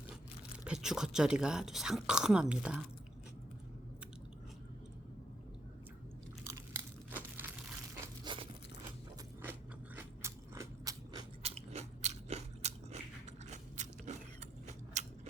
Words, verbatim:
배추 겉절이가 아주 상큼합니다.